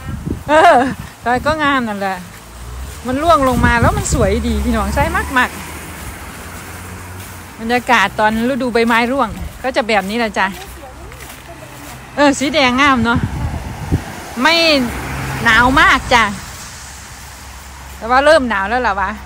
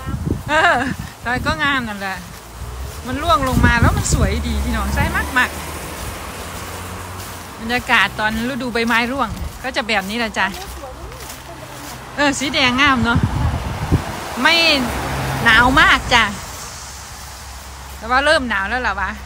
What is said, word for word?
เออดอยก็งามนั่นแหละมันร่วงลงมาแล้วมันสวยดีพี่น้องใช่มากๆบรรยากาศตอนฤดูใบไม้ร่วงก็จะแบบนี้แหละจ้ะเออสีแดงงามเนาะไม่หนาวมากจ้ะแต่ว่าเริ่มหนาวแล้วเหรอวะ